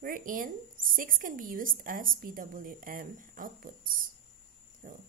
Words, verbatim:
wherein six can be used as P W M outputs. So